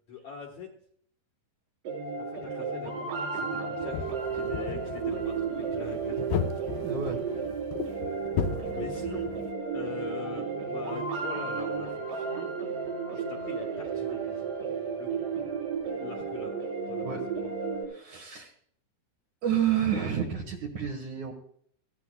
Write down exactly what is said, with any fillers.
De A à Z, en fait, à Casa, il a compris que c'était le patron et qu'il avait fait ça. Ouais. Mais sinon, euh, bah, tu vois, là, là, on a fait juste après, il y a Quartier des Plaisirs. L'arc là. Ouais. Euh, le Quartier des Plaisirs.